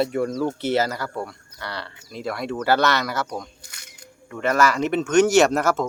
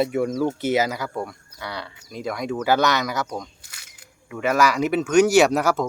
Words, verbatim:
ยนต์ลูกเกียร์นะครับผมอ่านี่เดี๋ยวให้ดูด้านล่างนะครับผมดูด้านล่างอันนี้เป็นพื้นเหยียบนะครับผม